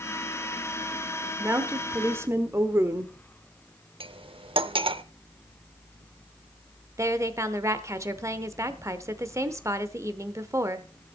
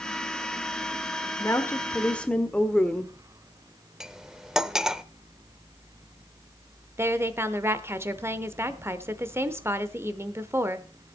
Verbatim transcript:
Mounted Policeman O'Roon. There they found the Ratcatcher playing his bagpipes at the same spot as the evening before.